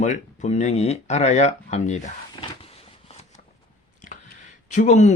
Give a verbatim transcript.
을 분명히 알아야 합니다. 죽음